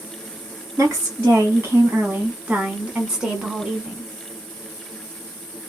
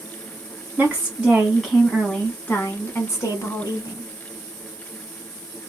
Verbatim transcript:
Next day he came early, dined, and stayed the whole evening.